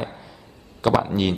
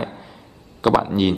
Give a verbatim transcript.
các bạn nhìn